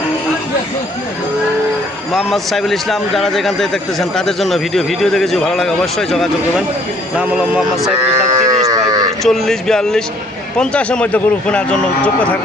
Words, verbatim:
মোহাম্মদ সাইফুল ইসলাম। যারা যেখান থেকে দেখতেছেন তাদের জন্য ভিডিও ভিডিও দেখে যদি ভালো লাগে অবশ্যই যোগাযোগ করবেন। নাম হলো মোহাম্মদ সাইফুল ইসলাম। তিরিশ পঁয়ত্রিশ চল্লিশ বিয়াল্লিশ পঞ্চাশের মধ্যে গরু কেনার জন্য যোগ্য থাকবে।